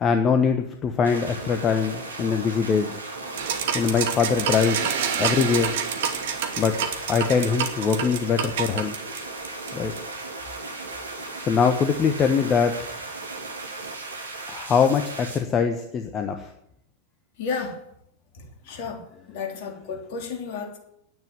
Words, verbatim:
and no need to find extra time in a busy days. And my father drives everywhere, but I tell him walking is better for health, right? So now could you please tell me that how much exercise is enough? Yeah, sure. That's a good question you ask.